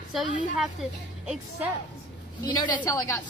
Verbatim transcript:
So you have to accept. You know, that's how I got